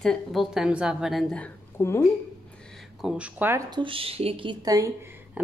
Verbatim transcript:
Voltamos à varanda comum, com os quartos, e aqui tem a